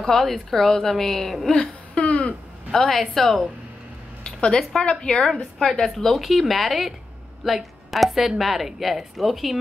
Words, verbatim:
call these curls, I mean. Okay, so for this part up here, this part that's low-key matted, like I said matted, yes, low-key